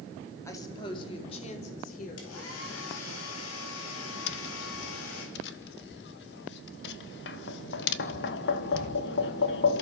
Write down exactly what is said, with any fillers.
I suppose you have chances here.